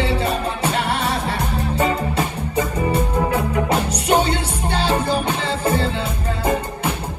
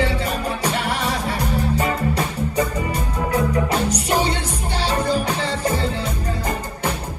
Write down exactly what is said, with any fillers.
So you stop your laughing around.